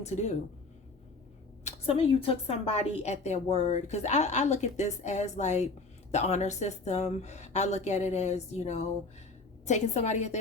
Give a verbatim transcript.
to do. Some of you took somebody at their word, because I, I look at this as like the honor system. I look at it as, you know, taking somebody at their